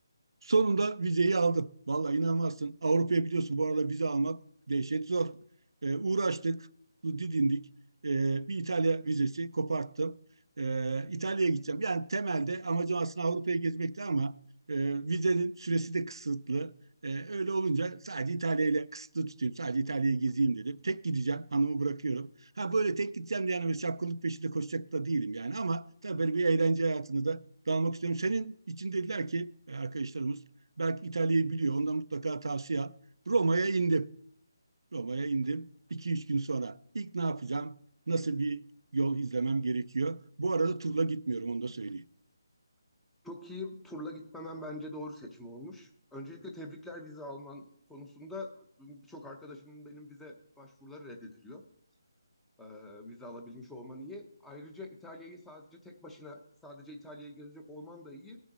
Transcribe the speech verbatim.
Sonunda vizeyi aldım. Vallahi inanmazsın. Avrupa'ya biliyorsun bu arada vize almak dehşet zor. Ee, uğraştık, didindik. Ee, bir İtalya vizesi koparttım. Ee, İtalya'ya gideceğim. Yani temelde amacım aslında Avrupa'yı gezmekti ama e, vizenin süresi de kısıtlı. Ee, öyle olunca sadece İtalya ile kısıtlı tutayım. Sadece İtalya'yı gezeyim dedim. Tek gideceğim. Hanımı bırakıyorum. Ha böyle tek gideceğim diye yani böyle şapkınlık peşinde koşacak da değilim yani. Ama tabii böyle bir eğlence hayatını da dalmak istiyorum. Senin için dediler ki e, arkadaşlarımız belki İtalya'yı biliyor. Ondan mutlaka tavsiye al. Roma'ya indim. Roma'ya indim. iki üç gün sonra ilk ne yapacağım? Nasıl bir yol izlemem gerekiyor? Bu arada turla gitmiyorum onu da söyleyeyim. Çok iyi, turla gitmemen bence doğru seçim olmuş. Öncelikle tebrikler, vize alman konusunda. Birçok arkadaşımın benim vize başvuruları reddediliyor. Ee, vize alabilmiş olman iyi. Ayrıca İtalya'yı sadece tek başına, sadece İtalya'yı gezecek olman da iyi.